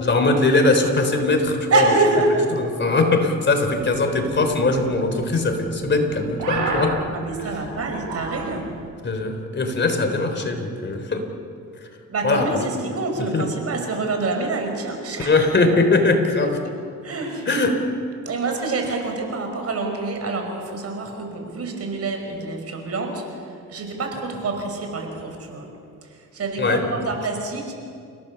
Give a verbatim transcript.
Genre en mode l'élève a surpassé le maître, tu vois. Enfin, ça, ça fait quinze ans que t'es prof. Moi, j'ouvre mon entreprise, ça fait une semaine, calme-toi. Ah, mais ça va pas, les tarés. Et au final, ça a bien marché. Donc, euh... Bah, tant voilà. mieux, c'est ce qui compte. Le principal, c'est le revers de la médaille. Tiens. Grave. Et moi, ce que j'allais te raconter par rapport à l'anglais, alors, il faut savoir que, bon, vu que j'étais une élève, une élève turbulente, j'étais pas trop trop appréciée par les profs, tu vois. J'avais ouais. des profs d'art plastique.